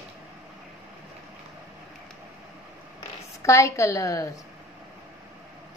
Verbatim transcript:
sky color,